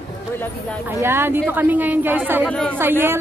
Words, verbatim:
Ayan, dito kami ngayon guys sa, sa Yellow.